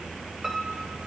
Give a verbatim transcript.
(no speech)